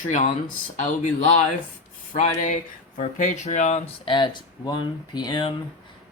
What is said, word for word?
Patreons. I will be live Friday for Patreons at one p m